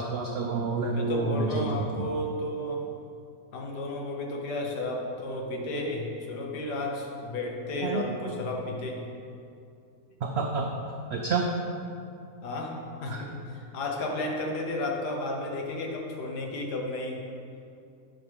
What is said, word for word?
पास का माहौल है मैं तो वो बोल मुझे रहा हूँ चाहिए। आपको। तो हम दोनों को भी तो क्या है, शराब तो पीते ही। चलो फिर आज बैठते हैं, रात को शराब पीते। अच्छा। हाँ। आज का प्लान कर देते, रात का बाद में देखेंगे कब छोड़ने की कब नहीं।